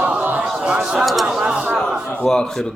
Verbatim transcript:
Wa akhiru